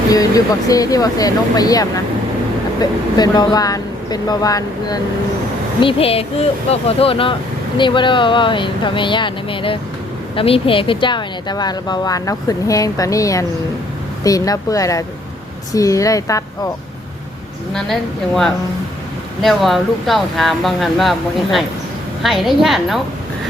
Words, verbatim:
อยู่อยู่ปักซี่ที่ว่าเซนกไปเยี่ยมนะเป็นเป็นเบาหวานเป็นเบาหวานมีแผลคือบอกขอโทษเนาะนี่ว่าได้ว่าเห็นทำแม่ญาตินะแม่เด้อแล้วมีแผลคือเจ้าเนี่ยแต่ว่าเบาหวานเราขึ้นแห้งตอนนี้อันตีนเราเปื่อยแล้วชีได้ตัดออกนั่นนั่นอย่างว่าแล้วว่าลูกเจ้าถามบางหันว่าบ่ให้ให้ให้ได้ญาติเนาะ